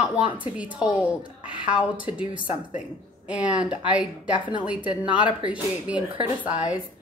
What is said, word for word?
not want to be told how to do something. And I definitely did not appreciate being criticized